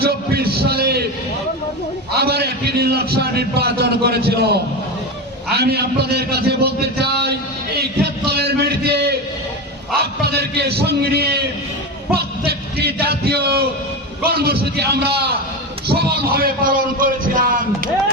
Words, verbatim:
চব্বিশ সালে আবার একটি নির্বাচন নির্বাচন করেছিল। আমি আপনাদের কাছে বলতে চাই, এই ক্ষেত্রের মেডিতে আপনাদেরকে সঙ্গে নিয়ে প্রত্যেকটি জাতীয় কর্মসূচি আমরা সমানভাবে পালন করেছিলাম।